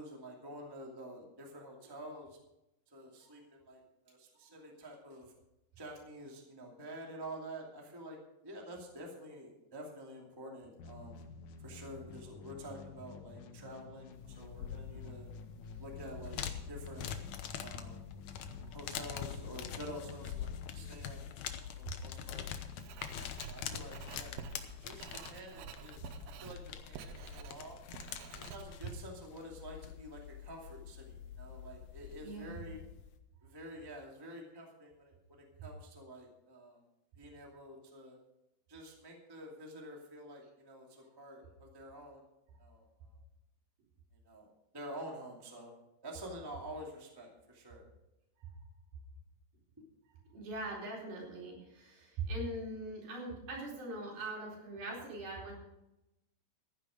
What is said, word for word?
and like going to the different hotels to sleep in like a specific type of Japanese, you know, bed and all that. I feel like, yeah, that's definitely, definitely important, um, for sure, because we're talking about like traveling, so we're gonna need to look at like different um, hotels or good hotels to stay at. I feel like Japan is, I feel like Japan overall has a good sense of what it's like to be like a comfort city. You know, like it, it's yeah. very, very, yeah, it's very comforting when it, when it comes to like um, being able to just make the visitor feel like, you know, it's a part of their own, you know, um, you know, their own home. So that's something I'll always respect for sure. Yeah, definitely. And I, I just don't know, out of curiosity, I went